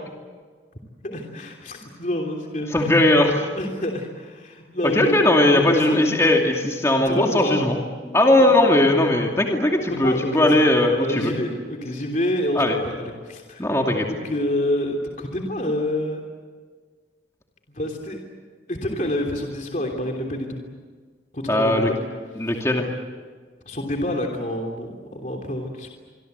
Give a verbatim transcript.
Non, parce que... Ça me fait rire. Non, ok, ok, non, mais il n'y a pas de jugement. Et, et si c'est un endroit sans jugement. Ah non, non, non, mais, non, mais t'inquiète, t'inquiète, tu peux, tu peux aller euh, où tu veux. Ok, j'y vais et on Allez. Non, non, t'inquiète. Donc, euh, donc au départ, euh... bah c'était... T'as vu quand elle avait fait son discours avec Marine Le Pen et tout? Contre euh, le... lequel? Son débat là, quand... on va un peu...